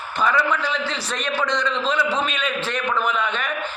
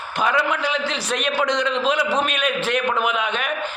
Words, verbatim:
பரமண்டலத்தில் செய்யப்படுகிறது போல பூமியிலே செய்யப்படுவதாக